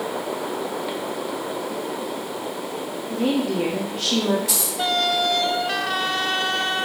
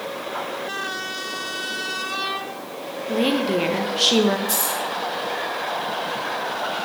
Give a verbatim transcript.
Reindeer shimmer.